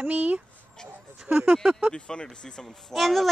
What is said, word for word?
Me. It'd be funny to see someone fly. And the